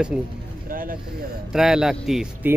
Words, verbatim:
त्रै लाख तीस तीन